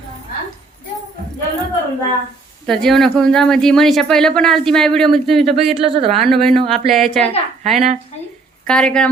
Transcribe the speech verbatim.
तर जेवण करून जा मग ती मनीषा पहिलं पण आली ती माझ्या व्हिडिओ मध्ये तुम्ही तर बघितलंच होतं भावनो बहिणो आपल्या याच्या आहे ना कार्यक्रम